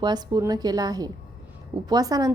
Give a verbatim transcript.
उपवास पूर्ण केला आहे. उपवासानंतर